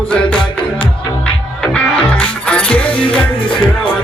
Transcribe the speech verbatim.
(no speech)